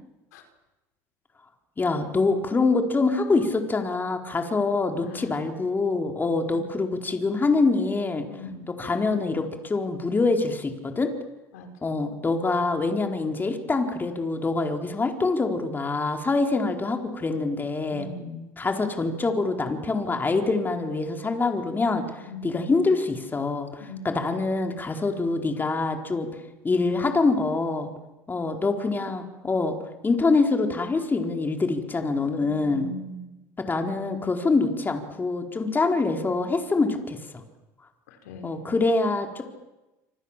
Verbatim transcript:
야, 너 그런 거 좀 하고 있었잖아. 가서 놓지 말고, 어, 너 그리고 지금 하는 일, 너 가면은 이렇게 좀 무료해질 수 있거든? 어, 너가, 왜냐면 이제 일단 그래도 너가 여기서 활동적으로 막 사회생활도 하고 그랬는데, 가서 전적으로 남편과 아이들만을 위해서 살라고 그러면 네가 힘들 수 있어. 그러니까 나는 가서도 네가 좀 일을 하던 거, 어, 너 그냥, 어, 인터넷으로 다 할 수 있는 일들이 있잖아, 너는. 그러니까 나는 그 손 놓지 않고 좀 짬을 내서 했으면 좋겠어. 어, 그래야 좀,